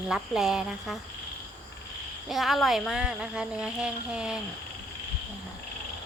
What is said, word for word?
ลับแลนะคะเนื้ออร่อยมากนะคะเนื้อแห้งๆนะคะ